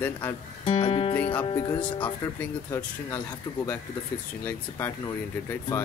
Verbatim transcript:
then I'll, I'll be playing up, because after playing the third string I'll have to go back to the fifth string. Like it's a pattern oriented, right? Five